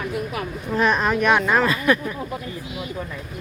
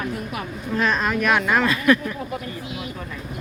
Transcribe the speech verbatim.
ถึงความเอาย้อนนะ